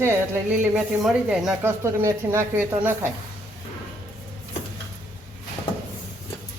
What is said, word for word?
છે એટલે લીલી મેથી મળી જાય. ના કસ્તુરી મેથી નાખવી તો નખાય.